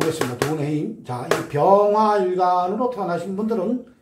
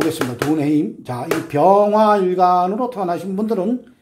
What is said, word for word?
그렇습니다. 두뇌힘. 자, 이 병화일간으로 태어나신 분들은